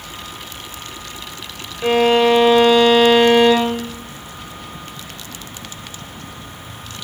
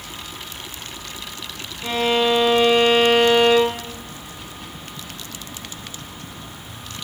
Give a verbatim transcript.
(no speech)